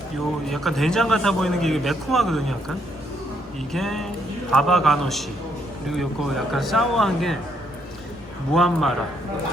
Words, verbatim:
요 약간 된장 같아 보이는 게 이게 매콤하거든요. 약간 이게 바바 가노시, 그리고 요거 약간 사워한 게 무함마라.